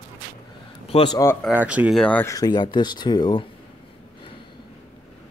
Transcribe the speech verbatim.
Plus, uh, actually, I actually got this too.